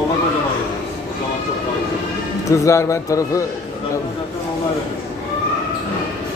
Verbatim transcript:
Onlar o zaman veririz. O zaman çok daha güzel. Kızlar ben tarafı... Kızlar zaten onlar verir.